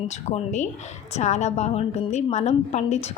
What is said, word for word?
ఎంచుకోండి, చాలా బాగుంటుంది. మనం పండించుకు